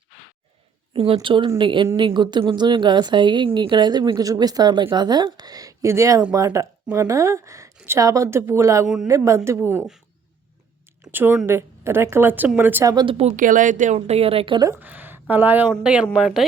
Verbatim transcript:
ఇంగో చూడండి ఎన్ని గుత్తు గుత్తుగా కాసాయి. ఇంక ఇక్కడైతే మీకు చూపిస్తాను కదా, ఇదే అన్నమాట మన చామంతి పువ్వు లాగా ఉండే బంతి పువ్వు. చూడండి రెక్కలు వచ్చి మన చామంతి పువ్వుకి ఎలా అయితే ఉంటాయో రెక్కలు అలాగా ఉంటాయి అన్నమాట.